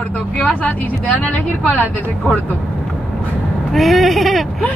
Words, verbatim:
corto, ¿qué vas a...? Y si te dan a elegir, ¿cuál haces? El corto.